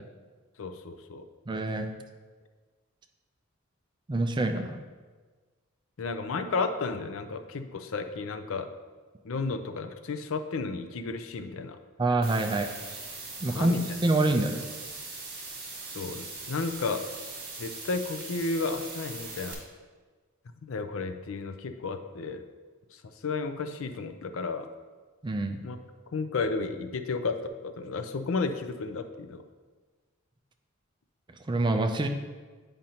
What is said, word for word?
そうそうそえー、面白いな。う。で、なんか前からあったんだよね。なんか結構最近なんか、ロンドンとかで普通に座ってんのに息苦しいみたいな。ああ、はいはい。もう環境的に何みたいな。悪いんだね。そう。なんか、絶対呼吸が浅いみたいな。なんだよこれっていうの結構あって、さすがにおかしいと思ったから、うん。まあ、今回でも行けてよかったとかと思う、あそこまで気づくんだっていうのは。これまあ忘れ、